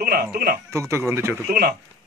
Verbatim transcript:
தூக்குனா தூக்குனா தூக்கு தூக்கு வந்துச்சு தூக்குனா